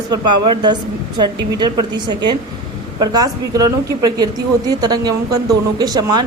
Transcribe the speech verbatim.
पर पावर दस सेंटीमीटर प्रति सेकेंड। प्रकाश विकिरणों की प्रकृति होती है तरंग एवं कण दोनों के समान